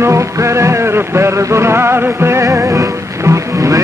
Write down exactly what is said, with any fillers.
No querer perdonarte